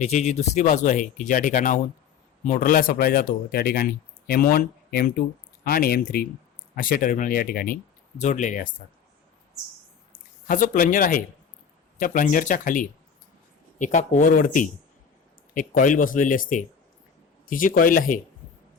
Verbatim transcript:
याची जी दुसरी बाजू आहे की ज्या ठिकाणाहून मोटरला सप्लाय जातो त्या ठिकाणी एम वन एम टू आणि एम थ्री असे टर्मिनल या ठिकाणी जोडलेले असतात. हा जो प्लंजर आहे त्या प्लंजरच्या खाली एका कोअरवरती एक कॉईल बसवलेली असते. ती जी कॉईल आहे